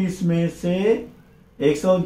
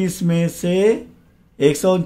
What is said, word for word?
इसमें से एक सौ